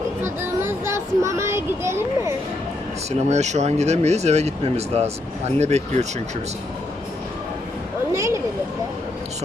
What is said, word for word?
Tadımız da sinemaya gidelim mi? Sinemaya şu an gidemeyiz, eve gitmemiz lazım. Anne bekliyor çünkü bizi. Anneyle birlikte.